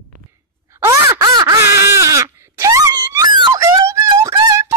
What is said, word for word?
Ah! Ah! Ah! Teddy, no!